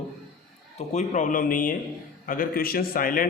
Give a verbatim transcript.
तो कोई प्रॉब्लम नहीं है। अगर क्वेश्चन साइलेंट